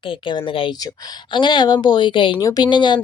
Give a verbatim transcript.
ചക്കയൊക്കെ വന്ന് കഴിച്ചു. അങ്ങനെ അവൻ പോയി കഴിഞ്ഞു. പിന്നെ ഞാൻ